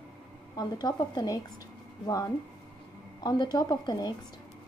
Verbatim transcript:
on the top of the next one, on the top of the next